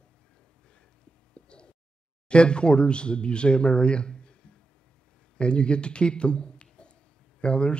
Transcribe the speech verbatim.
headquarters, the museum area, and you get to keep them. Yeah, there's